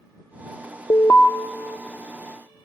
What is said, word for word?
(no speech)